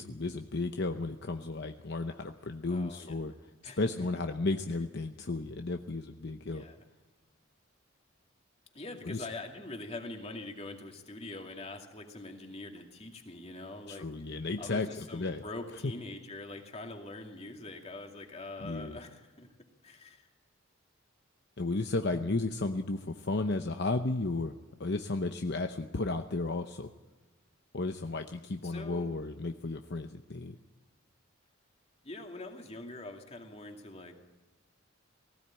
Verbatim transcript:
It's a big help when it comes to like learning how to Oh produce yeah, or especially learning how to mix and everything too. Yeah, it definitely is a big help. yeah. Yeah, But because it's I, I didn't really have any money to go into a studio and ask like some engineer to teach me, you know? Like true. Yeah, they I was tax you just for some that. broke teenager like trying to learn music. I was like, Yeah. uh And would you say like music something you do for fun as a hobby, or or is it something that you actually put out there also, or is it something like you keep on the road so or make for your friends and things? you know, when I was younger, I was kind of more into like